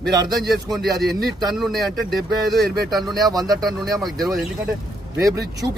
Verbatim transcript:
మీరు అర్థం చేసుకోండి. అది ఎన్ని టన్నులు ఉన్నాయంటే డెబ్బై ఐదు ఎనభై టన్నులు ఉన్నాయా వంద టన్నులు ఉన్నాయా మాకు తెలియదు. ఎందుకంటే వేబ్రిడ్జ్ చూపి